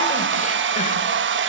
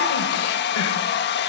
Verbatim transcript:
(no speech)